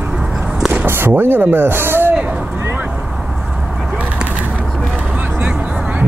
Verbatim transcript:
Swing and a miss.